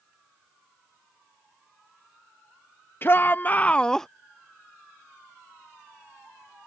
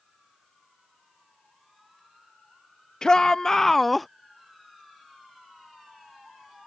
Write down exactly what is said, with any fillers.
Come on!